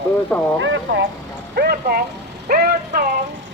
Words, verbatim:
เบอร์สองเบอร์สองเบอร์สองเบอร์สอง